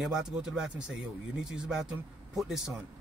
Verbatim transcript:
You're about to go to the bathroom, say, yo, you need to use the bathroom, put this on.